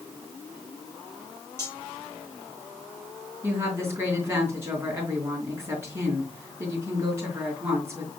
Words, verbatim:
You have this great advantage over everyone except him, that you can go to her at once with